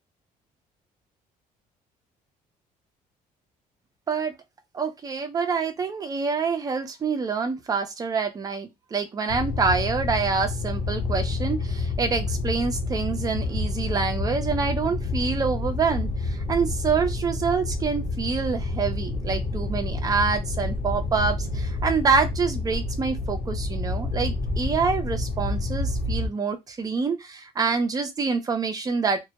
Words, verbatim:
But okay, but I think A I helps me learn faster at night. Like when I'm tired, I ask simple question. It explains things in easy language and I don't feel overwhelmed. And search results can feel heavy, like too many ads and pop-ups, and that just breaks my focus, you know. Like A I responses feel more clean and just the information that